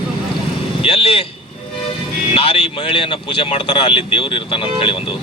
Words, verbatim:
ಎಲ್ಲಿ ನಾರಿ ಮಹಿಳೆಯನ್ನ ಪೂಜೆ ಮಾಡ್ತಾರ ಅಲ್ಲಿ ದೇವ್ರು ಇರ್ತಾನ ಅಂತ ಹೇಳಿ ಒಂದು